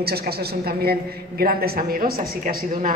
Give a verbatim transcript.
En muchos casos son también grandes amigos, así que ha sido una